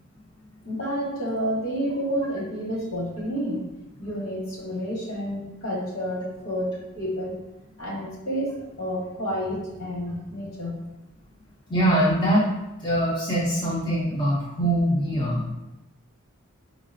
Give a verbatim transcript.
But uh, they won't give us what we need. You need stimulation, culture, food, people. I need space, uh, quiet, and nature. Yeah, and that uh, says something about who we are.